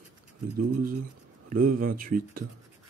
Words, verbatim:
le douze, le vingt-huit.